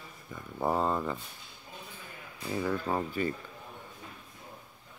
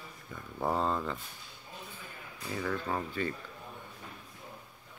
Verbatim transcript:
Got a lot of... Hey, there's my Jeep.